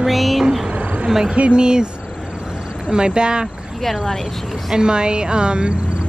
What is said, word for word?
Rain and my kidneys and my back. You got a lot of issues. And my um